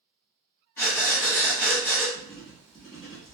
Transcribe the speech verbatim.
(no speech)